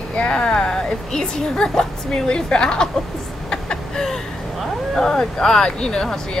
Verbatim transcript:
Yeah, if Easy ever lets me leave the house. What? Oh God, you know how she